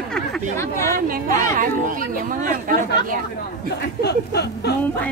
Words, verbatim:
แมงดาขายหมูปิ้งยังมั่งกันแล้วค่ะเนี่ย